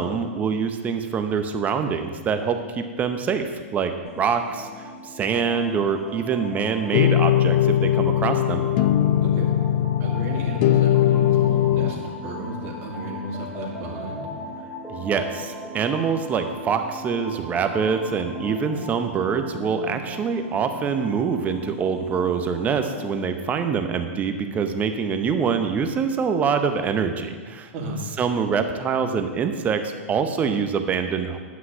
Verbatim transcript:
Some will use things from their surroundings that help keep them safe, like rocks, sand, or even man made objects if they come across them. Okay. Are there any animals that reuse old nest or burrows that other animals have left behind? Yes, animals like foxes, rabbits, and even some birds will actually often move into old burrows or nests when they find them empty because making a new one uses a lot of energy. Uh-huh. Some reptiles and insects also use abandoned